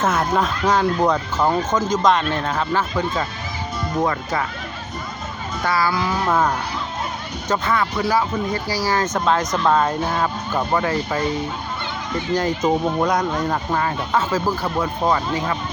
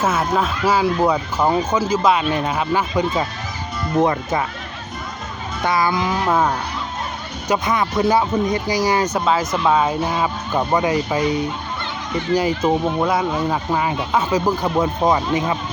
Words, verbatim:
กาศเนาะงานบวชของคนอยู่บ้านนี่นะครับนะเพิ่นก็บวชก็ตามอ่าเจ้าภาพเพิ่นเนาะเพิ่นเฮ็ดง่ายๆสบายๆนะครับก็บ่ได้ไปเฮ็ดใหญ่โตมโหฬารอะไรหนักหนาดอกอ่ะไปเบิ่งขบวนฟ้อนนี่ครับ